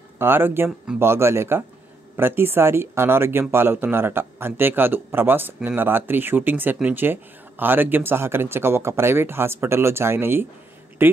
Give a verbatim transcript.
ఆరోగ్యం బాగాలేక ప్రతిసారి అనారోగ్యం పాలవుతున్నారట. అంతేకాదు ప్రభాస్ నిన్న రాత్రి షూటింగ్ సెట్ నుంచే ఆరోగ్యం సహకరించక ఒక ప్రైవేట్ హాస్పిటల్లో జాయిన్ అయ్యి